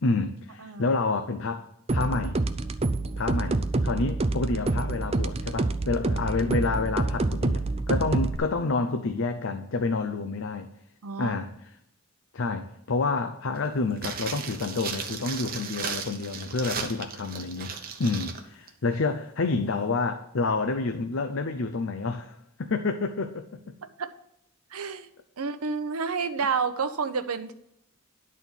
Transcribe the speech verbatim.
อืมแล้วเราอ่ะเป็นพระพระใหม่พระใหม่คราวนี้ปกติอะพระเวลาบวชใช่ปะเวลาอ่าเวเวลาเวลาพักกุฏิอะก็ต้องก็ต้องนอนกุฏิแยกกันจะไปนอนรวมไม่ได้อ๋ออ่าใช่เพราะว่าพระก็คือเหมือนกับเราต้องถือสันโดษเลยคือต้องอยู่คนเดียวอะไรคนเดียวเนี่ยเพื่อแบบปฏิบัติธรรมอะไรอย่างเงี้ยอืมแล้วเชื่อให้หญิงเดาว่าเราอะได้ไปอยู่แล้วได้ไปอยู่ตรงไหนอ่ะ อืมถ้าให้เดาก็คงจะเป็น